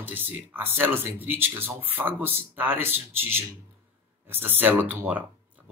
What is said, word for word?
acontecer? As células dendríticas vão fagocitar esse antígeno, essa célula tumoral.